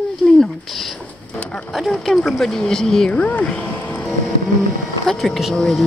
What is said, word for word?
Definitely not. Our other camper buddy is here. Um, Patrick is already